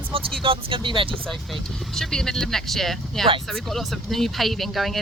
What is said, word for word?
Montague Garden's going to be ready, Sophie? Should be the middle of next year. Yeah. Great. So we've got lots of new paving going in.